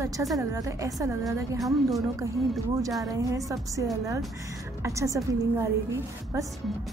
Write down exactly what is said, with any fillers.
अच्छा सा लग रहा था, ऐसा लग रहा था कि हम दोनों कहीं दूर जा रहे हैं, सबसे अलग अच्छा सा फीलिंग आ रही थी। बस